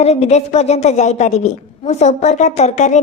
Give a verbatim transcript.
ବିଦେଶ ପର୍ଯ୍ୟନ୍ତ ଯାଇପାରିବି। ମୁଁ ସବୁ ପ୍ରକାର ତରକାରୀ